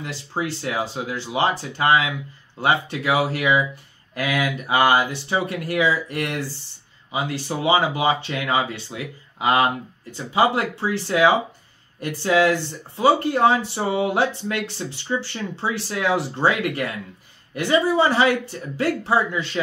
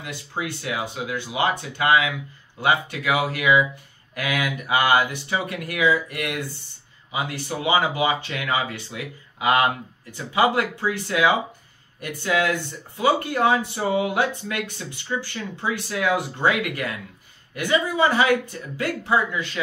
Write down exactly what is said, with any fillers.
this pre-sale, so there's lots of time left to go here. And uh, this token here is on the Solana blockchain, obviously. Um, it's a public pre-sale. It says, Floki on Sol, let's make subscription pre-sales great again. Is everyone hyped? Big partnership.